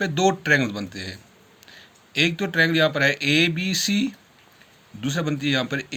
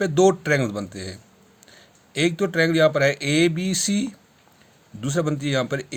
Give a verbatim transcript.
पे दो ट्रायंगल बनते हैं। एक तो ट्रायंगल यहाँ पर है ए बी सी, दूसरा बनती है यहाँ पर